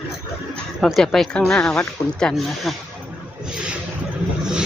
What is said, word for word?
เราจะไปข้างหน้าวัดขุนจันทร์นะคะ